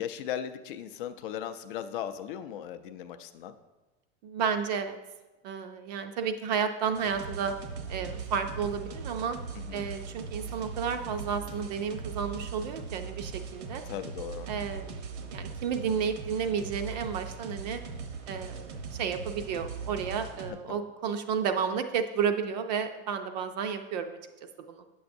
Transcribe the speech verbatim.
Yaş ilerledikçe insanın toleransı biraz daha azalıyor mu, eee, dinleme açısından? Bence evet. Eee, yani, tabii ki hayattan hayata da, eee, farklı olabilir ama, Hı hı. eee, çünkü insan o kadar fazla aslında deneyim kazanmış oluyor ki, hani, bir şekilde. Tabii, doğru. Eee, yani, kimi dinleyip dinlemeyeceğini en baştan, hani, eee, şey yapabiliyor, oraya, eee, o konuşmanın devamına ket vurabiliyor ve ben de bazen yapıyorum açıkçası bunu.